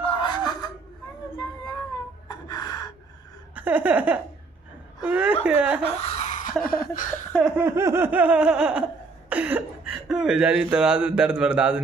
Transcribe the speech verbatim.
बेचारी तरह से दर्द बर्दाश्त